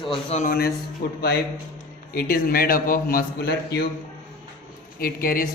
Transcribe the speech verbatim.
Also known as foot pipe. It is made up of muscular tube. It carries